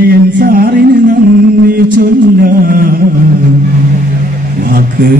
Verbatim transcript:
സാറിന് നന്ദി ചൊല്ലാൻ വാക്ക്